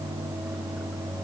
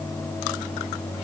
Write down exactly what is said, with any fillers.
(no speech)